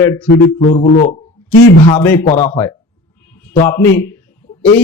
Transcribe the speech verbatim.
Three D floor গুলো কিভাবে করা হয়। তো আপনি